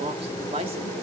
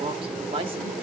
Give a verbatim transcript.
license